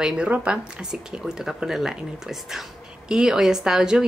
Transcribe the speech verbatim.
mi ropa, así que hoy toca ponerla en el puesto. Y hoy ha estado lloviendo